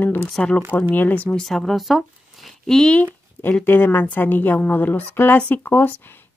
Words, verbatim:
Endulzarlo con miel es muy sabroso. Y el té de manzanilla, uno de los clásicos.